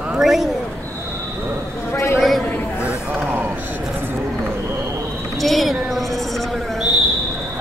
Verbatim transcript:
Bring. Bring. Oh, shit. Jaden knows this is older brother.